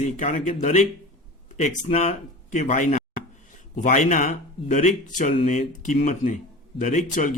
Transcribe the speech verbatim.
કારણ કે દરેક એક્સના કે વાયના વાયના દરેક ચલને કિંમતને દરેક ચલ